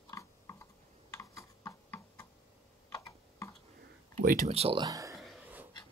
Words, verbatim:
Way too much solder.